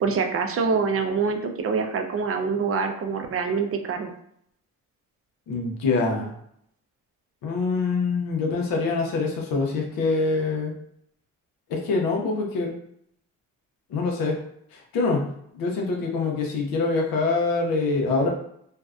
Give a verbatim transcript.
por si acaso en algún momento quiero viajar como a un lugar como realmente caro. Ya. Mm, yo pensaría en hacer eso solo si es que... Es que no, pues porque... No lo sé. Yo no. Yo siento que como que si quiero viajar eh, ahora